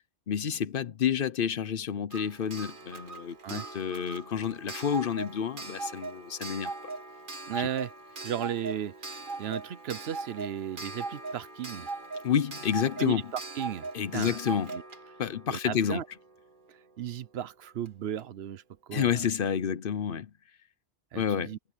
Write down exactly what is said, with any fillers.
Mais si c'est pas déjà téléchargé sur mon téléphone, heu, Ouais. quand, heu, quand j'en ai la fois où j'en ai besoin, bah, ça me ça m'énerve, quoi. Ouais, J'ai ouais, genre les il y a un truc comme ça, c'est les les applis de parking. Oui, exactement, parking, putain, exactement, mais pa il y parfait en a plein. exemple. EasyPark, Flowbird, heu, je sais pas quoi Ouais, là. c'est ça, exactement, ouais. Ah Ouais, tu ouais. dis